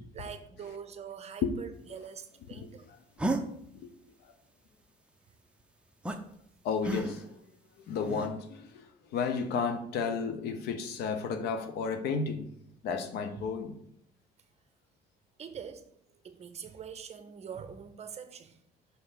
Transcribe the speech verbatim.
like those uh, hyper realist painter. What? Oh, yes, the ones where you can't tell if it's a photograph or a painting. That's mind blowing. It is. It makes you question your own perception.